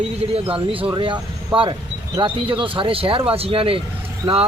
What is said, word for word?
ਦੀ ਜਿਹੜੀ ਗੱਲ ਨਹੀਂ ਸੁਣ ਰਿਹਾ। ਪਰ ਰਾਤੀ ਜਦੋਂ ਸਾਰੇ ਸ਼ਹਿਰ ਵਾਸੀਆਂ ਨੇ ਨਾਲ